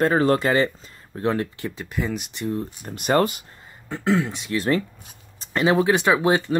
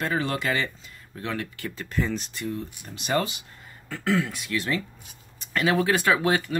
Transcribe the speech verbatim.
better look at it. We're going to keep the pins to themselves. Excuse me. And then we're going to start with